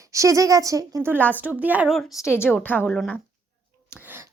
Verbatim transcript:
সেজে গেছে, কিন্তু লাস্ট অবধি আর ওর স্টেজে ওঠা হলো না।